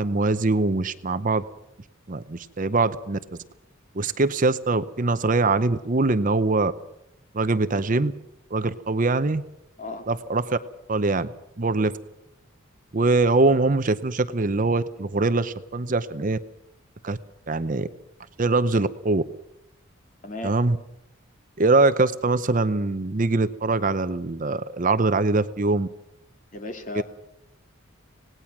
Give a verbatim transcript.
موازي ومش مع بعض، مش, مش زي بعض في الناس مثلا. وسكيبس يا اسطى في نظريه عليه بتقول ان هو راجل بتاع جيم، راجل قوي يعني، اه. رف- رافع اثقال يعني، بور ليفت. وهو هم شايفينه شكله اللي هو الغوريلا الشمبانزي، عشان ايه؟ ك- يعني عشان رمز للقوه. تمام. تمام. ايه رايك يا اسطى مثلا نيجي نتفرج على ال- العرض العادي ده في يوم يا باشا، كده؟